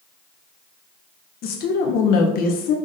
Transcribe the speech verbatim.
The student will note the essential